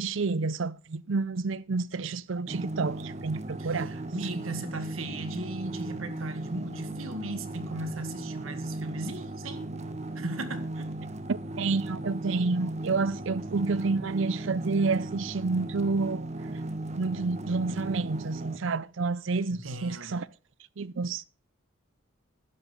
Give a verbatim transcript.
Eu só vi uns, ne- uns trechos pelo TikTok. Tem que procurar. Mica, você tá feia de, de repertório de, mu- de filme, hein? Você tem que começar a assistir mais os filmezinhos, hein? Tenho, eu tenho. Eu, ass- eu, o que eu tenho mania de fazer é assistir muito, muito lançamento, assim, sabe? Então, às vezes, os filmes que Entendo. são mais antigos,